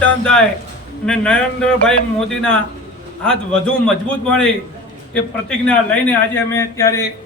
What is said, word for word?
થાય અને નરેન્દ્રભાઈ મોદીના હાથ વધુ મજબૂત બને એ પ્રતિજ્ઞા લઈને આજે અમે ત્યારે